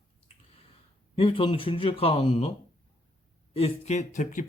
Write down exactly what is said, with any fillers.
Newton'un üçüncü kanunu etki tepki